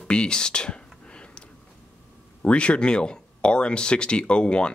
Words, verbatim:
beast. Richard Mille, R M sixty oh one.